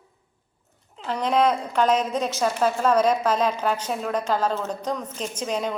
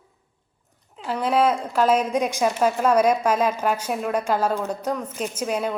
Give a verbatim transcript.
അങ്ങനെ കളയരുത്. രക്ഷകർത്താക്കൾ അവരെ പല അട്രാക്ഷനിലൂടെ കളർ കൊടുത്തും സ്കെച്ച് പേന